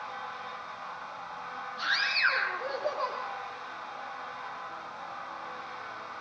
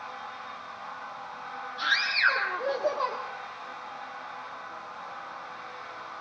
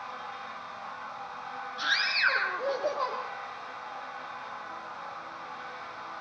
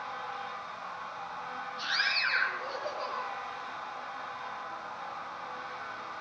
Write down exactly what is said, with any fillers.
(no speech)